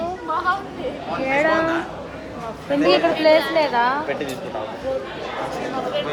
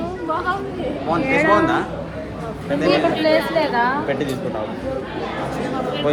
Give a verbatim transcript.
బాగుందా? ప్లేస్ లేదా పెట్టి తీసుకుంటాం.